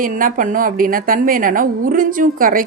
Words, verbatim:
என்ன பண்ணும் அப்படின்னா தன்மை என்னென்னா உறிஞ்சும் கரை